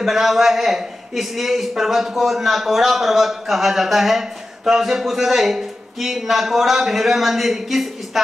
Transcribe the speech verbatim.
बना हुआ है, इसलिए इस पर्वत को नाकोड़ा पर्वत कहा जाता है। तो आपसे पूछा जाए कि नाकोड़ा भैरव मंदिर किस स्थान